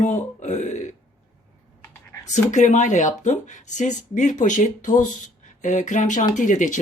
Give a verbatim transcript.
Bu e, sıvı kremayla yaptım. Siz bir poşet toz e, krem şantiyle de